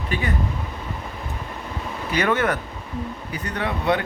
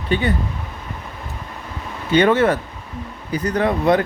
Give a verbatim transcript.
ठीक है, क्लियर हो गई बात। इसी तरह वर्क